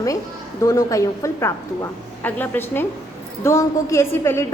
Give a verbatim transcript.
हमें दोनों का योगफल प्राप्त हुआ। अगला प्रश्न है, दो अंकों की ऐसी पहली